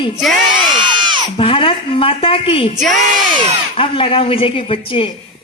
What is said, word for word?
जय, भारत माता की जय। अब लगा मुझे कि बच्चे